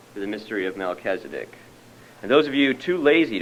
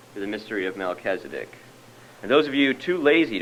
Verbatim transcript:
The mystery of Melchizedek. And those of you too lazy